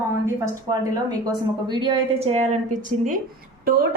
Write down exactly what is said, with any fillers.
బాగుంది, ఫస్ట్ క్వాలిటీలో మీకోసం ఒక వీడియో అయితే చేయాలనిపించింది. టోటల్